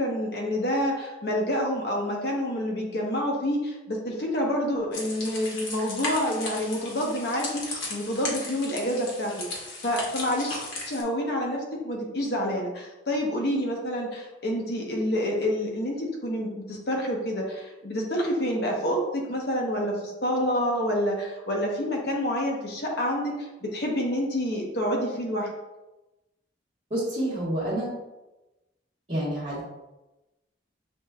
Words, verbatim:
إن إن ده ملجأهم أو مكانهم اللي بيتجمّعوا فيه، بس الفكرة برضه إن الموضوع يعني متضاد معاكِ ومتضاد في يوم الإجازة بتاعتِك، ف فمعلش هوّني على نفسِك وما تبقيش زعلانة. طيب قولي لي مثلًا أنتِ ال ال إن أنتِ بتكوني بتسترخي وكده، بتسترخي فين بقى، في أوضتِك مثلًا والّا في الصالة والّا والّا في مكان معيّن في الشقة عندِك بتحبي إن أنتِ تقعدي فيه لوحدِك؟ بُصّي، هو أنا يعني عادةً